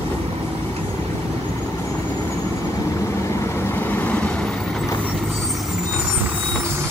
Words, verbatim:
(no speech)